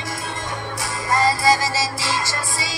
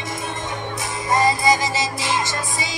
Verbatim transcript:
I never need to see